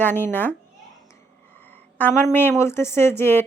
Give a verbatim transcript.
জানি না। আমার মেয়ে বলতেছে যে